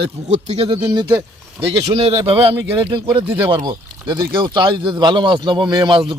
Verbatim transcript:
এই পুকুর থেকে যদি নিতে দেখে শুনে এভাবে আমি গ্যারেন্টি করে দিতে পারবো। যদি কেউ চাই যদি ভালো মাছ নেবো, মেয়ে মাছ